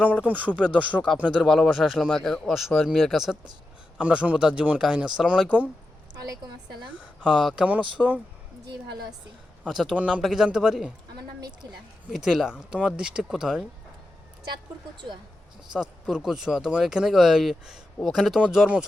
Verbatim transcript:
আসসালামু আলাইকুম সুপ্রিয় দর্শক, আপনাদের ভালোবাসা আসলাম এক অসহায় মেয়ের কাছে। আমরা শুনবো তার জীবন কাহিনী। আসসালামু আলাইকুম। ওয়ালাইকুম আসসালাম। হ্যাঁ, কেমন আছো? জি ভালো আছি। আচ্ছা, তোমার নামটা কি জানতে পারি? আমার নাম মিথিলা। মিথিলা, তোমার ডিস্ট্রিক্ট কোথায়? চাঁদপুর কচুয়া। চাঁদপুর কচুয়া। তোমার এখানে ওখানে তোমার জন্ম